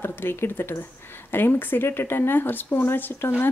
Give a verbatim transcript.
പാത്രത്തിലേക്ക് എടുത്തിട്ടത്. അല്ലെങ്കിൽ മിക്സിയിൽ ഇട്ടിട്ട് തന്നെ ഒരു സ്പൂൺ വെച്ചിട്ടൊന്ന്